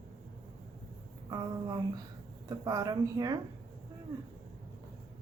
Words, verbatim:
all along the bottom here.